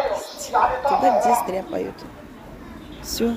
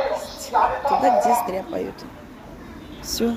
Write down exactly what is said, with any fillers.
Туда, где зря поют. Все.